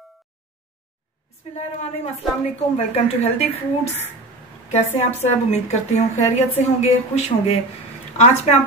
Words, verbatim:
बिस्मिल्लाहिर्रहमानिर्रहीम, अस्सलाम वालेकुम, वेलकम टू हेल्दी फूड्स। कैसे हैं आप सब? उम्मीद करती हूँ खैरियत से होंगे, खुश होंगे। आज मैं आप